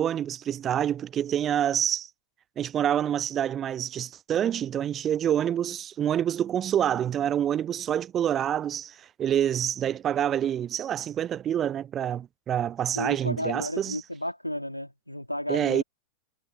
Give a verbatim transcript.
ônibus para o estádio, porque tem as... A gente morava numa cidade mais distante, então a gente ia de ônibus, um ônibus do consulado, então era um ônibus só de colorados, eles... Daí tu pagava ali, sei lá, cinquenta pila, né, para para passagem, entre aspas. É,